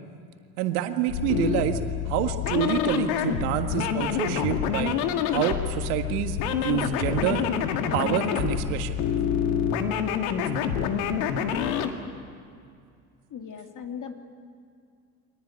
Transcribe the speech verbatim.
And that makes me realize how storytelling through dance is also shaped by how societies use gender, power, and expression. Yes, and the